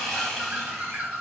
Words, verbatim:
(no speech)